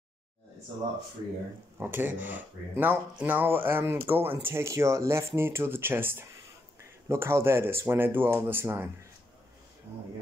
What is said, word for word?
It's a lot freer. Okay. Lot freer. Now, now um, go and take your left knee to the chest. Look how that is when I do all this line. Oh, yeah.